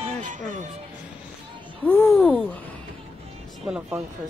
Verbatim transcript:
Woo! It's been a fun Christmas.